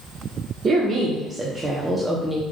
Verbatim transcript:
"Dear me," said Traddles, opening